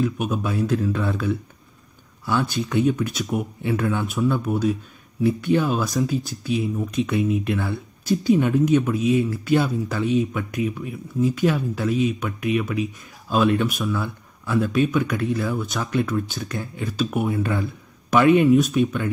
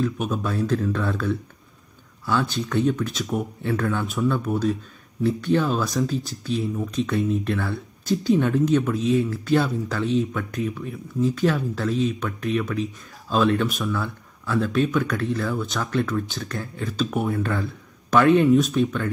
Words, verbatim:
போக பயந்து நின்றார்கள். ஆச்சி கையை பிடிச்சுக்கோ என்று நான் சொன்னபோது நித்யா வசந்தி சித்தியை நோக்கி கை நீட்டினாள். சித்தி நடுங்கியபடியே நித்யாவின் தலையை பற்றிய நித்யாவின் தலையை பற்றியபடி அவளிடம் சொன்னாள். அந்த பேப்பர் கடியில் ஒரு சாக்லேட் வச்சிருக்கேன், எடுத்துக்கோ என்றாள். பழைய நியூஸ் பேப்பர் அடி